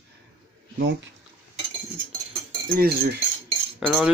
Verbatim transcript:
Donc, les œufs. Alors, le